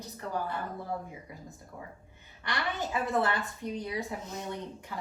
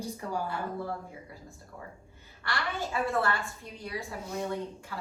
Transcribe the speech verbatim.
Just go all out. I love your Christmas decor. I, over the last few years, have really kind of